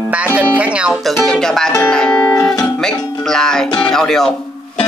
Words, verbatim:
ba kênh khác nhau tượng trưng cho ba kênh này: mic, line, audio.